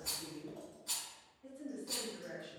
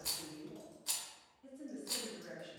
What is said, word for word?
S P. It's in the same direction.